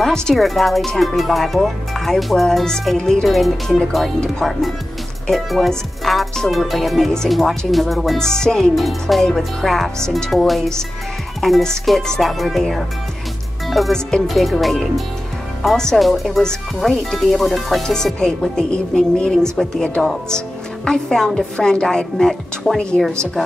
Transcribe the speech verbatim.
Last year at Valley Tent Revival, I was a leader in the kindergarten department. It was absolutely amazing watching the little ones sing and play with crafts and toys and the skits that were there. It was invigorating. Also, it was great to be able to participate with the evening meetings with the adults. I found a friend I had met twenty years ago.